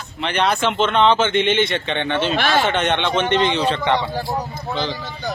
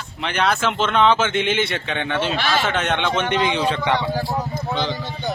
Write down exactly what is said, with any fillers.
म्हणजे आज संपूर्ण ऑफर दिलेली शेतकऱ्यांना तुम्ही पासष्ट हजारला कोणती बी घेऊ शकता आपण.